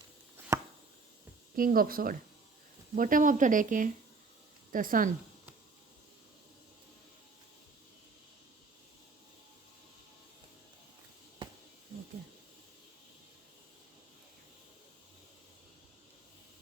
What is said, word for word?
King of Swords. Bottom of the deck है the Sun. Okay.